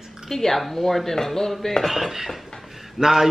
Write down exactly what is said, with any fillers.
He got more than a little bit. Nah.